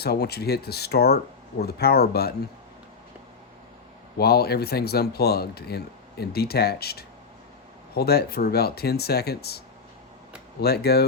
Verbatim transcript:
So I want you to hit the start or the power button while everything's unplugged and, and detached. Hold that for about ten seconds. Let go.